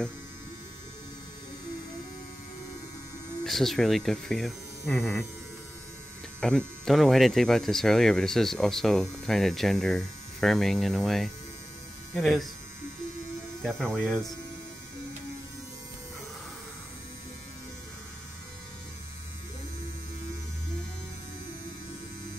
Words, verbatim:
This is really good for you. Mm-hmm. I don't know why I didn't think about this earlier, but this is also kind of gender affirming in a way. It is. Definitely is.